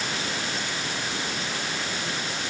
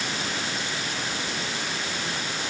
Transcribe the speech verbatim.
(no speech)